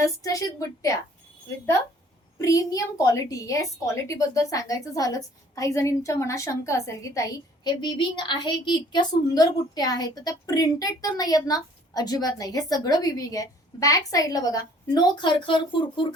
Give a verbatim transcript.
ठसठशीत बुट्ट्या with the premium quality. Yes, quality बद्दल सांगायचं झालंच. काही जणींच्या मनात शंका असेल की ताई हे विविंग आहे की इतक्या सुंदर बुट्ट्या आहेत, तर त्या प्रिंटेड तर नाही आहेत ना? अजिबात नाही, हे सगळं विविंग आहे. बॅक साईडला बघा, नो खरखर खुरखुर